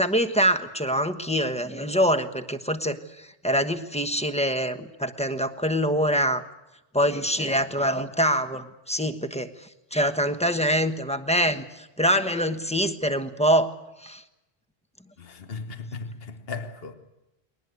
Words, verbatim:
abilità ce l'ho anch'io, hai ragione, perché forse era difficile partendo a quell'ora poi riuscire a trovare un tavolo. Sì, perché c'era tanta gente, va bene, però almeno insistere un po'. Ecco.